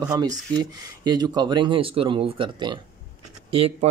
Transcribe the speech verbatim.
हम इसकी ये जो कवरिंग है इसको रिमूव करते हैं। एक